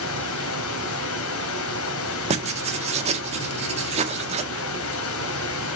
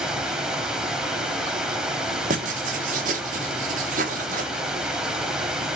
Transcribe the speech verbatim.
(no speech)